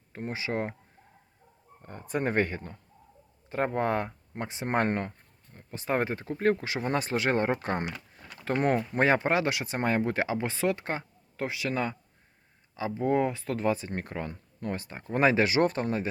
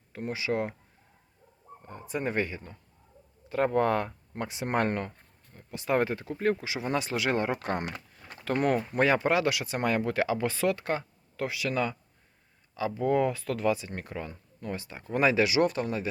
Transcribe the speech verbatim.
тому що це невигідно. Треба максимально поставити таку плівку, щоб вона служила роками. Тому моя порада, що це має бути або сотка товщина, або сто двадцять мікрон. Ну ось так. Вона йде жовта, вона йде